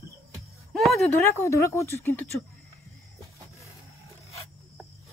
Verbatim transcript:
ମୁଁ ଧୁରା କହୁ ଧୁରା କହୁଛୁ କିନ୍ତୁ